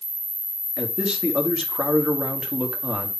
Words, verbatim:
At this the others crowded around to look on,